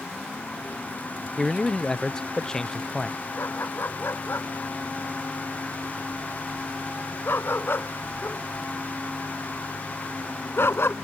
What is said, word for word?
He renewed his efforts, but changed his plan.